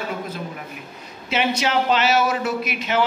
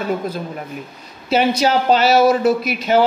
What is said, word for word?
लोक जमू लागली. त्यांच्या पायावर डोकी ठेवा.